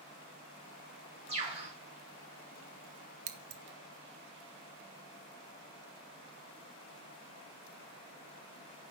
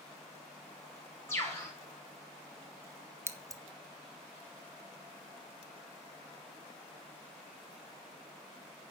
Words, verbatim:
(no speech)